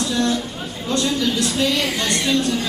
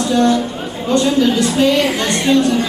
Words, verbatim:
Motion to display the skills and